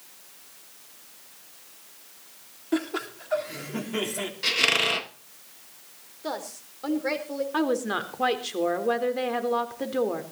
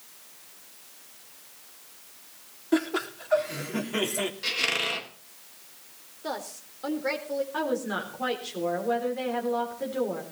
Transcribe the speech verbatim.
Thus, ungratefully, I was not quite sure whether they had locked the door.